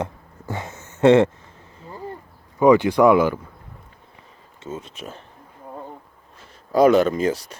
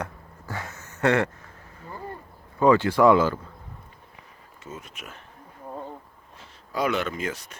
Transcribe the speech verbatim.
Chodź, jest alarm. Kurczę. Alarm jest.